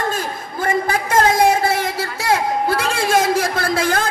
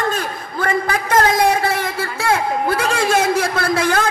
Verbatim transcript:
முரண்பட்ட வெள்ளையர்களை எதிர்த்து முதுகில் ஏந்திய குழந்தையோ